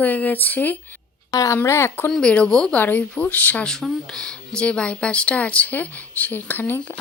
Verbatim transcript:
হয়ে গেছি আর আমরা এখন বেরোবো বারুইপুর শাসন যে বাইপাসটা আছে সেখানে।